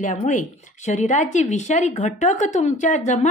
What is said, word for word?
ल्यामुळे शरीरात जे विषारी घटक तुमच्या जमा